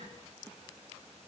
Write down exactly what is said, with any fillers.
(no speech)